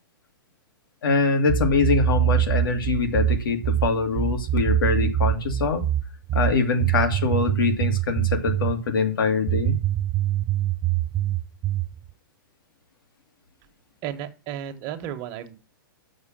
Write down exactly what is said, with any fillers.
And it's amazing how much energy we dedicate to follow rules we are barely conscious of. Uh, even casual greetings can set the tone for the entire day. And and another one I've